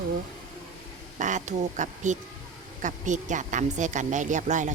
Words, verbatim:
ปลาทูกับพริกกับพริกจะตำใส่กันได้เรียบร้อยแล้ว